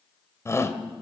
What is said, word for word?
(no speech)